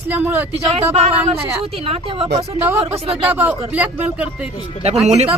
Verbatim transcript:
असल्यामुळे तिच्या दबाव आणला होती ना तेव्हापासून तेव्हापासून दबाव ब्लॅकमेल करते ती.